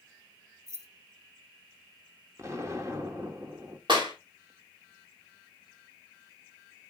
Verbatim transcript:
(no speech)